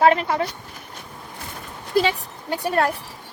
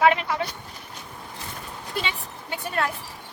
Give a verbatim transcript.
cardamom powder, peanuts mixed in the rice,